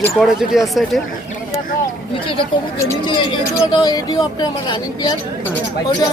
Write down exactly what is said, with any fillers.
যে পরে যেটি আছে এটি নিচে এটা কবুতর নিচে এই জোড়াটা এটিও আপনার আমার রানিং পেয়ার ওটা